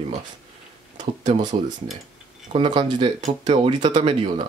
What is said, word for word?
います。取っ手もそうですね。こんな感じで取っ手を折りたためるような